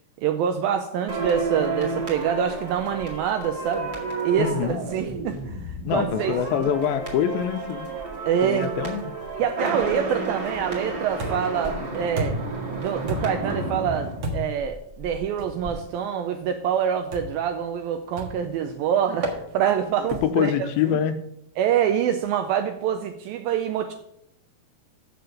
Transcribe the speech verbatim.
Eu gosto bastante dessa, dessa pegada, eu acho que dá uma animada, sabe? Extra, assim. Não, você vai fazer alguma coisa, né? É, até um... E até a letra também, a letra fala, é, do, do Caetano ele fala, é, The heroes must on, with the power of the dragon we will conquer this war. Fraga, fala um pouco positiva, né? É isso, uma vibe positiva e motivação.